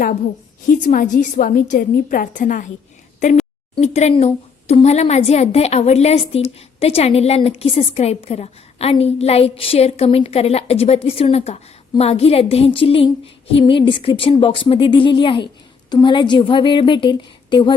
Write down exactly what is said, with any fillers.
लाभो हीच माझी स्वामी चरणी प्रार्थना आहे। तर मित्रांनो, तुम्हाला माझे अध्याय आवडले असतील तर चॅनेलला नक्की सबस्क्राईब करा आणि लाईक शेअर कमेंट करायला अजिबात विसरू नका। मागील अध्यायांची लिंक ही मी डिस्क्रिप्शन बॉक्समध्ये दिलेली आहे। तुम्हाला जेव्हा वेळ भेटेल तेव्हा